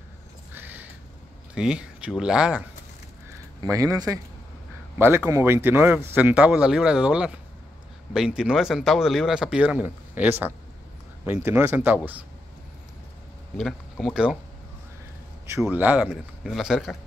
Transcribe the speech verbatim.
Sí, chulada. Imagínense. Vale como veintinueve centavos la libra de dólar. veintinueve centavos de libra esa piedra, miren. Esa. veintinueve centavos. Mira cómo quedó. Chulada, miren. Miren la cerca.